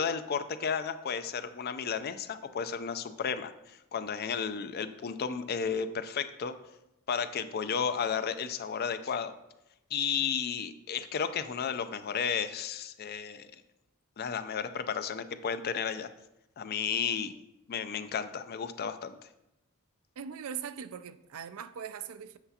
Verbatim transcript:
del corte que hagas puede ser una milanesa o puede ser una suprema, cuando es en el, el punto eh, perfecto para que el pollo agarre el sabor adecuado. Y es, creo que es uno de los mejores, eh, una de las mejores preparaciones que pueden tener allá. A mí me, me encanta, me gusta bastante. Es muy versátil porque además puedes hacer diferentes